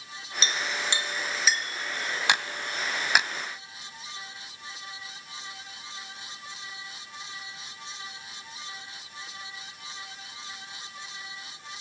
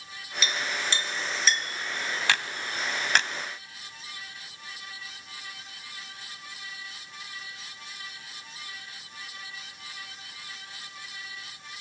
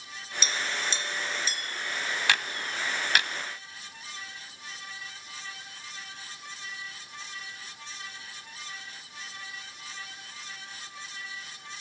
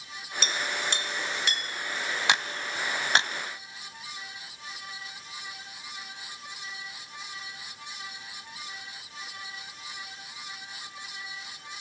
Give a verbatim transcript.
(no speech)